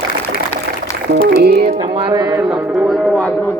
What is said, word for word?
એ તમારે લખવું હોય તો આજનો